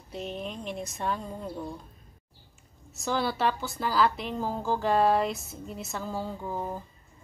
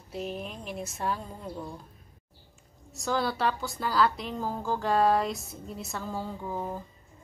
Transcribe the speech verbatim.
ating ginisang munggo. So, natapos ng ating munggo guys, ginisang munggo.